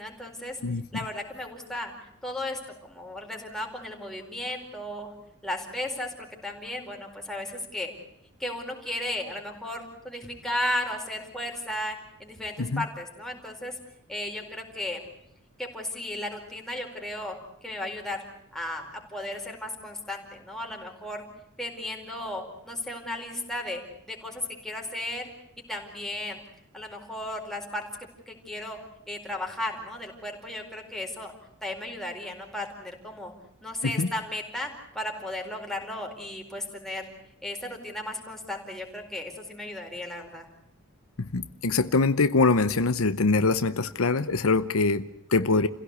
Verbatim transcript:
Entonces, la verdad que me gusta todo esto, como relacionado con el movimiento, las pesas, porque también, bueno, pues a veces que, que uno quiere a lo mejor tonificar o hacer fuerza en diferentes partes, ¿no? Entonces, eh, yo creo que, que pues sí, la rutina yo creo que me va a ayudar a, a poder ser más constante, ¿no? A lo mejor teniendo, no sé, una lista de, de cosas que quiero hacer y también a lo mejor las partes que, que quiero eh, trabajar, ¿no? Del cuerpo. Yo creo que eso también me ayudaría, ¿no? Para tener como, no sé, esta meta para poder lograrlo y pues tener esta rutina más constante. Yo creo que eso sí me ayudaría, la verdad. Exactamente como lo mencionas, el tener las metas claras es algo que te podría